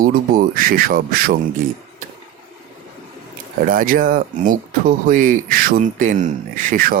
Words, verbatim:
পূর্ব সেসব সঙ্গীত। রাজা মুগ্ধ হয়ে শুনতেন সেসব